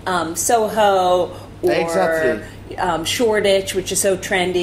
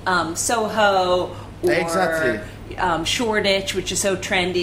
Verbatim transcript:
um, Soho or exactly. um, Shoreditch, which is so trendy.